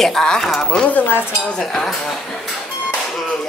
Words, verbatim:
At IHOP. When was the last time I was at IHOP? Mm,